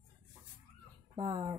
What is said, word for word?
và